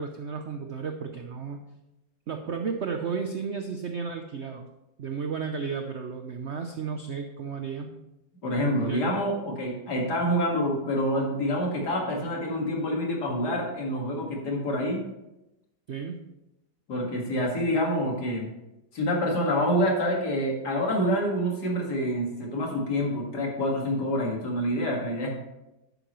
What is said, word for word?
cuestión de los computadores porque no... Los propios para el juego insignia sí serían alquilados, de muy buena calidad, pero los demás sí no sé cómo harían. Por ejemplo, digamos, ok, están jugando, pero digamos que cada persona tiene un tiempo límite para jugar en los juegos que estén por ahí. Sí. Porque si así, digamos, que si una persona va a jugar, sabe que a la hora de jugar uno siempre se, se toma su tiempo, tres, cuatro, cinco horas, y eso no es la idea, la idea es